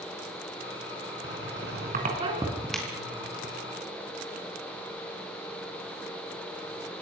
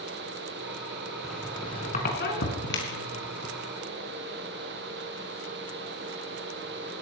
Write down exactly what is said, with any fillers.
(no speech)